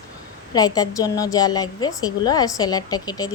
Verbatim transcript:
রায়তার জন্য যা লাগবে সেগুলো আর স্যালাডটা কেটে